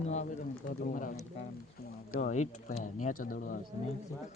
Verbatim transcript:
નો આવે તો હિટ નેચો દડો આવશે